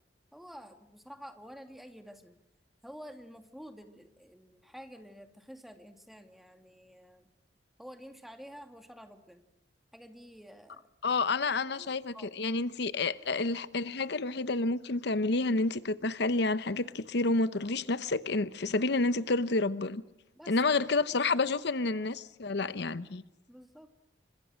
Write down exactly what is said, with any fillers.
هو بصراحة ولا ليه أي لازمة. هو المفروض ال- ال- الحاجة اللي يتخذها الإنسان يعني آه، هو اللي يمشي عليها هو شرع ربنا. الحاجة دي اه اه انا انا شايفه كده، آه، يعني انتي آه، الح- الحاجه الوحيده اللي ممكن تعمليها ان انتي تتخلي عن حاجات كتير وما ترضيش نفسك، إن في سبيل ان انتي ترضي ربنا. بس انما غير كده بصراحه بشوف ان الناس لا يعني. بالظبط.